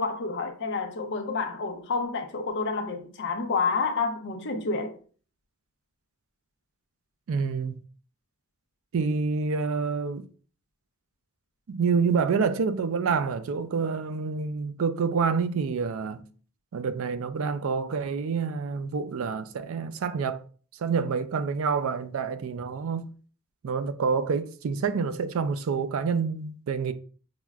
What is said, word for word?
gọi thử hỏi xem là chỗ mới của bạn ổn không, tại chỗ của tôi đang làm việc chán quá, đang muốn chuyển chuyển. Ừ. Thì ờ, như như bà biết là trước tôi vẫn làm ở chỗ cơ cơ, cơ quan ấy, thì ờ, đợt này nó đang có cái ờ, vụ là sẽ sát nhập sát nhập mấy căn với nhau, và hiện tại thì nó nó nó có cái chính sách là nó sẽ cho một số cá nhân về nghịch